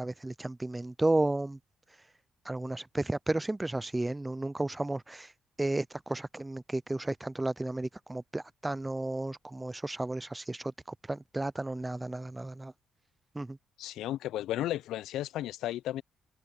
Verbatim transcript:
a veces le echan pimentón, algunas especias, pero siempre es así, ¿eh? No, nunca usamos eh, estas cosas que, que, que usáis tanto en Latinoamérica como plátanos, como esos sabores así exóticos, plá- plátanos, nada, nada, nada, nada. Ujú. Sí, aunque pues bueno, la influencia de España está ahí también